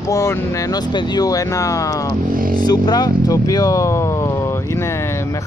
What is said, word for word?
Λοιπόν, ενός παιδιού ένα Supra, το οποίο είναι με